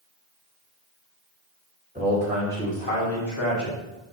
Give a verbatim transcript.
At all times she was highly tragic.